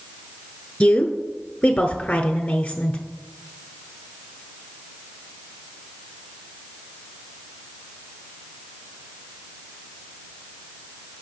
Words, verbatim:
You? We both cried in amazement.